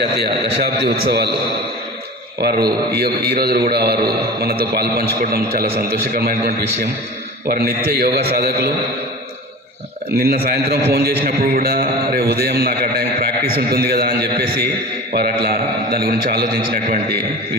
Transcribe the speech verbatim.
జాతీయ దశాబ్ది ఉత్సవాలు వారు ఈ ఈరోజు కూడా వారు మనతో పాల్పంచుకోవడం చాలా సంతోషకరమైనటువంటి విషయం. వారు నిత్య యోగా సాధకులు. నిన్న సాయంత్రం ఫోన్ చేసినప్పుడు కూడా రేపు ఉదయం నాకు ఆ టైం ప్రాక్టీస్ ఉంటుంది కదా అని చెప్పేసి వారు అట్లా దాని గురించి ఆలోచించినటువంటి